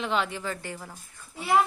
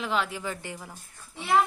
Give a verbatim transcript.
लगा दिया बर्थडे वाला।